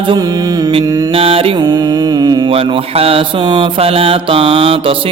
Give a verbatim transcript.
من نار ونحاس فلا تنتصرون